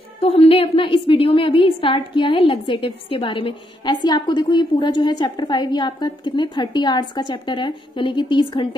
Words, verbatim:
तो हमने अपना इस वीडियो में अभी स्टार्ट किया है लग्जेटिव्स के बारे में। ऐसे आपको देखो ये पूरा जो है चैप्टर फाइव, ये आपका कितने थर्टी आवर्स का चैप्टर है, यानी कि तीस घंटे